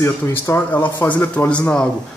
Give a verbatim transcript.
E a Twin Star, ela faz eletrólise na água.